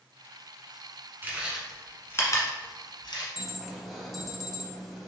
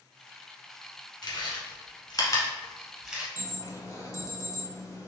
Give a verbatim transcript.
(no speech)